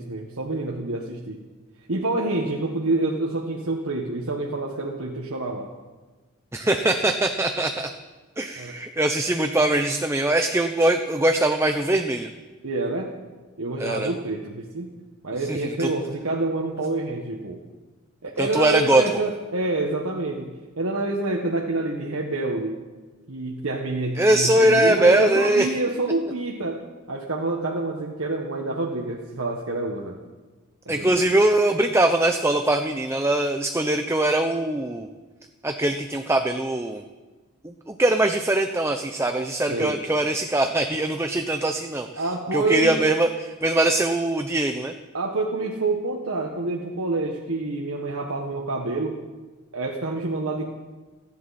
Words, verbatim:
mesmo, só o menino podia assistir. E Power Ranger, não podia, eu, eu só tinha que ser o preto. E se alguém falasse que era o preto, eu chorava. Eu assisti muito Power Rangers também. Eu acho que eu, eu gostava mais do vermelho. E era, né? Eu gostava era. do preto, viu? Mas aí a gente tu... cada um era um Power Ranger, pô. Então era tu era gótico. É, exatamente. Era na mesma época daquele ali de Rebelde. Que tem as meninas. Eu sou rebelde, hein? Eu sou Lupita. Aí ficava cada uma dizendo que era uma e dava briga se falasse que era outra. Inclusive eu, eu brincava na escola com as meninas. Elas escolheram que eu era o. aquele que tinha um cabelo. O que era mais diferentão, assim, sabe? Eles disseram que eu, que eu era esse cara, aí eu não gostei tanto assim, não. Ah, porque eu queria mesmo, mesmo era ser o Diego, né? Ah, foi comigo foi o contrário. Quando eu ia pro colégio, que minha mãe rapava o meu cabelo, aí eu ficava me chamando lá de